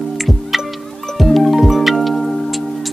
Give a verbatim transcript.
(no speech)